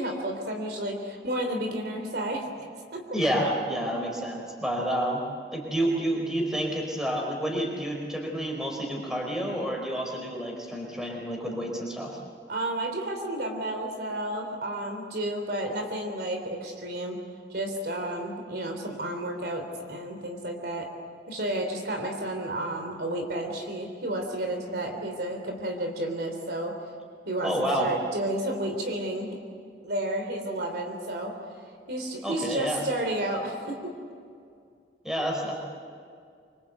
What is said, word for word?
helpful because I'm usually more on the beginner side. Yeah, yeah, that makes sense. But um, like, do you do you, do you think it's uh like what do you do you typically mostly do cardio or do you also do like strength training like with weights and stuff? Um, I do have some dumbbells that I'll um do, but nothing like extreme. Just um, you know, some arm workouts and things like that. Actually, I just got my son um a weight bench. He he wants to get into that. He's a competitive gymnast, so he wants Oh to start wow. doing some weight training there. He's eleven, so he's he's Okay, just yeah, starting out. yeah. That's